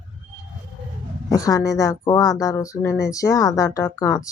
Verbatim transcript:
এখানে দেখো আদা রসুন এনেছে আদাটা কাঁচা।